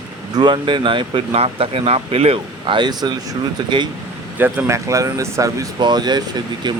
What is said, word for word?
ডুরান্ডে না না তাকে না পেলেও আইএসএল শুরু থেকেই যাতে ম্যাকলারেনের সার্ভিস পাওয়া যায় সেদিকে